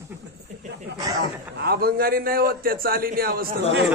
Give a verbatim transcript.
अभंगाने नाही होत त्या चालीने अवस्था